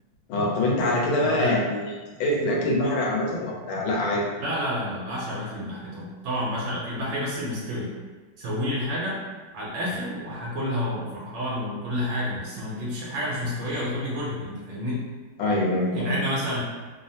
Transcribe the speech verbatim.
اه طب انت على كده بقى تمام. يعني بتتقرف من اكل البحر عامه ولا لا عادي؟ لا لا لا لا، بعشق الاكل البحري طبعا، طبعا بعشق الاكل البحري بس المستوي. سوي لي الحاجه على الاخر وهاكلها وابقى فرحان وكل حاجه، بس ما تجيبش حاجه مش مستويه وتقول لي كلها، انت فاهمني؟ ايوه ايوه فاهم. يعني احنا مثلا